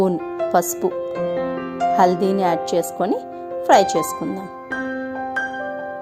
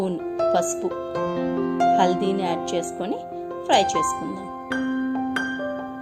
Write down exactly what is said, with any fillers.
Spoon పసుపు, హల్దీని add చేసుకొని fry చేసుకుందాం.